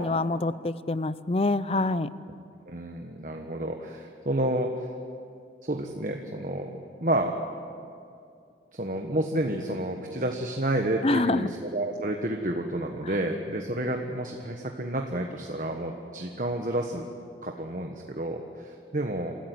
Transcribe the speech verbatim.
には戻ってきてますね。はい。うーん、なるほど。その、そうですね、その、まあその、もうすでにその口出ししないでっていう風に相談されてるということなので、で、それがもし対策になってないとしたら、もう時間をずらすかと思うんですけど、でも